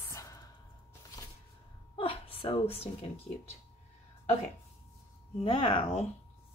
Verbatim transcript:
Oh, so stinking cute. Okay, now